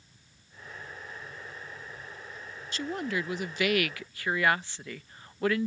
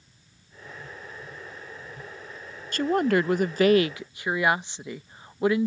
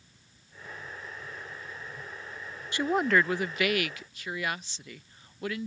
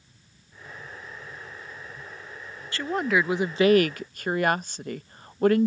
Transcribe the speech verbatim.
She wondered with a vague curiosity what